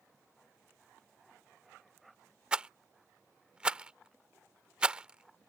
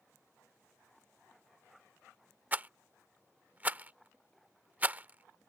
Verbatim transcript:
(no speech)